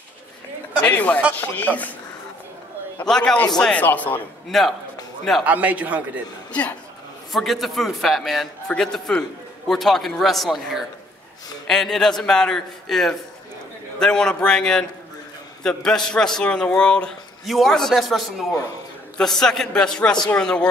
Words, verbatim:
Anyway, cheese. Like I was saying. Sauce on it. No, no. I made you hungry, didn't I? Yeah. Forget the food, fat man. Forget the food. We're talking wrestling here. And it doesn't matter if they want to bring in the best wrestler in the world. You are the best wrestler in the world. The second best wrestler in the world.